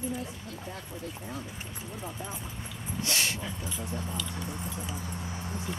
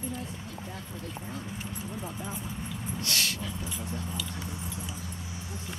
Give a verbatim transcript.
It'd be nice to come back where they found it. So what about that one? Well, that's that box. That's that box.